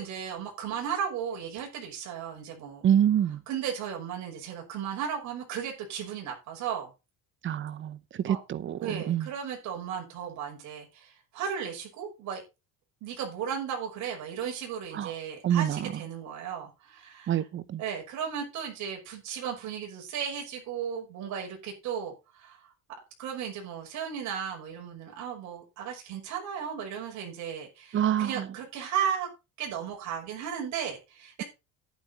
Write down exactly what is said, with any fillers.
인제 엄마 그만하라고 얘기할 때도 있어요. 인제 뭐 음. 근데 저희 엄마는 이제 제가 그만하라고 하면 그게 또 기분이 나빠서 아 그게 어 또 예. 음. 그러면 또 엄마는 더 막 인제 화를 내시고 막 "네가 뭘 안다고 그래?" 막 이런 식으로 인제 하시게 어머나. 되는 거예요. 아이고. 예. 그러면 또 이제 부 집안 분위기도 쎄해지고 뭔가 이렇게 또 아 그러면 인제 뭐 새언니나 뭐 이런 분들은 "아 뭐 아가씨 괜찮아요." 뭐 이러면서 인제 그냥 아. 그렇게 하게 넘어가긴 하는데 에